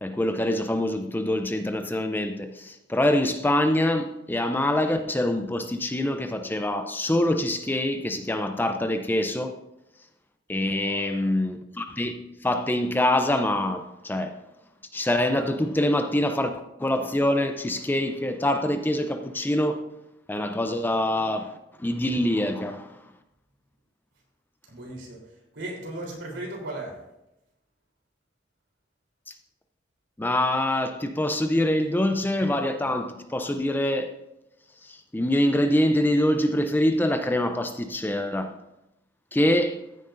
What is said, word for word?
è quello che ha reso famoso tutto il dolce internazionalmente, però ero in Spagna e a Malaga c'era un posticino che faceva solo cheesecake che si chiama Tarta de Queso, e mm, fatte, fatte in casa, ma cioè ci sarei andato tutte le mattine a fare colazione, cheesecake, tarta de queso e cappuccino, è una cosa idilliaca. Buonissimo. Quindi il tuo dolce preferito qual è? Ma ti posso dire, il dolce varia tanto, ti posso dire il mio ingrediente dei dolci preferito è la crema pasticcera, che